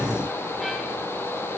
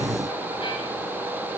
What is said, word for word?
(no speech)